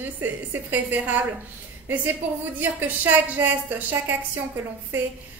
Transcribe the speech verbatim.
c'est préférable. Mais c'est pour vous dire que chaque geste, chaque action que l'on fait